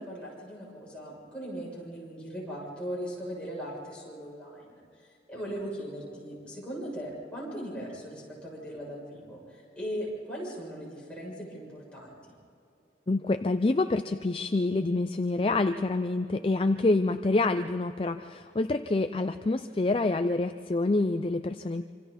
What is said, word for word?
parlarti di una cosa, con i miei turni lunghi in reparto riesco a vedere l'arte solo online e volevo chiederti, secondo te, quanto è diverso rispetto a vederla dal vivo e quali sono le differenze più importanti? Dunque, dal vivo percepisci le dimensioni reali, chiaramente, e anche i materiali di un'opera, oltre che all'atmosfera e alle reazioni delle persone